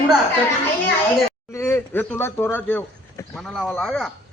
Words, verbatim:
तुला तोरा जेव मना लावा लागा